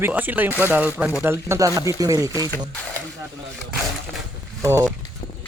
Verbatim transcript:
Because sila yung kadal, prime modal, naglaan na dito yung Amerika, eh, oh.